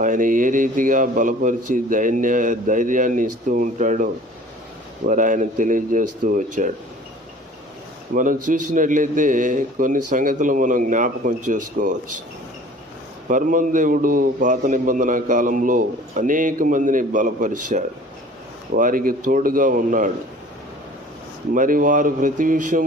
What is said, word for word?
ఆయన ఏ రీతిగా బలపరిచి ధైర్య ధైర్యాన్ని ఇస్తూ ఉంటాడో మరి ఆయన తెలియజేస్తూ వచ్చాడు. మనం చూసినట్లయితే కొన్ని సంగతులు మనం జ్ఞాపకం చేసుకోవచ్చు. పరమదేవుడు పాత నిబంధన కాలంలో అనేక మందిని బలపరిచాడు, వారికి తోడుగా ఉన్నాడు. మరి వారు ప్రతి విషయం